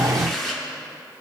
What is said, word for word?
(no speech)